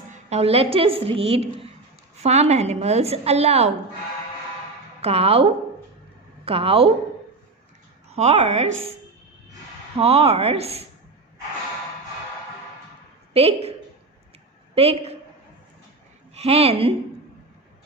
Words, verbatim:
Now let us read farm animals aloud. Cow, cow. Horse, horse. Pig, pig. Hen,